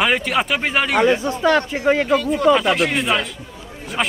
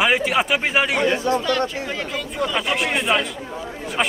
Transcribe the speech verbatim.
Ale ty, a tobie zaliczy. Ale zostawcie go, jego głupota.